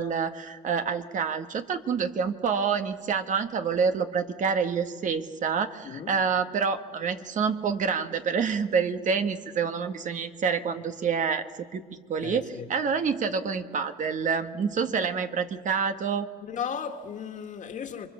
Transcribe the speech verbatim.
al, eh, al calcio, a tal punto che un po' ho iniziato anche a volerlo praticare io stessa, Mhm. eh, però ovviamente sono un po' grande per, per il tennis, secondo me bisogna iniziare quando si è, si è più piccoli, Eh e sì. allora ho iniziato con il padel, non so se l'hai mai praticato. No, mm, io sono